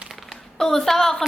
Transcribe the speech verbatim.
ตู่เศร้าเอาข